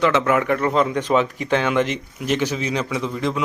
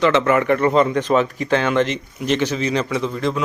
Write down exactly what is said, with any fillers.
ਤੁਹਾਡਾ Brar kettle farm ਤੇ ਸਵਾਗਤ ਕੀਤਾ ਜਾਂਦਾ ਜੀ। ਜੇ ਕਿਸੇ ਵੀਰ ਨੇ ਆਪਣੇ ਤੋਂ ਵੀਡੀਓ